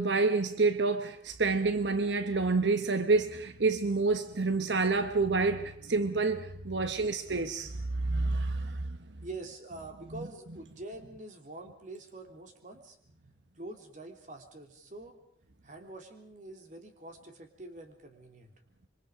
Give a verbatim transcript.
Why instead of spending money at laundry service is most dharmsala provide simple washing space. Yes, uh, because Ujjain is warm place for most months, clothes dry faster. So hand washing is very cost effective and convenient.